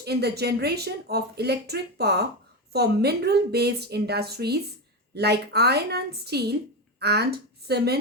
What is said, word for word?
in the generation of electric power for mineral-based industries like iron and steel and cement